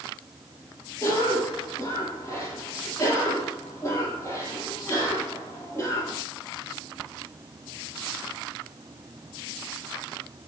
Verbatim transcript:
(no speech)